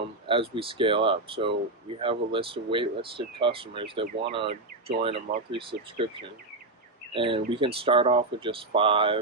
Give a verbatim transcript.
as we scale up. So we have a list of waitlisted customers that want to join a monthly subscription, and we can start off with just five